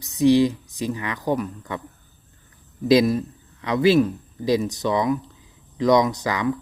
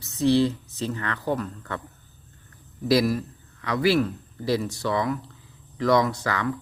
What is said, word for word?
สี่สิงหาคมครับเด่นเอาวิ่งเด่นสองรองสาม